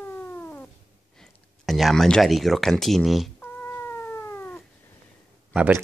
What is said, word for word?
Andiamo a mangiare i croccantini? Ma perché?